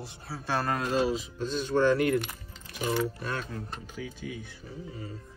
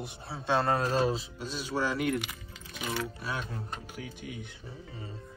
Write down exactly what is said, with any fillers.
I found none of those, but this is what I needed. So now I can complete these. Mm.